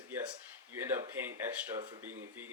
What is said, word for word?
Yes, you end up paying extra for being a vegan.